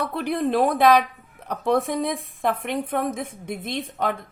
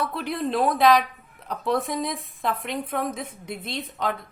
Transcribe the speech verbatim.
How could you know that a person is suffering from this disease or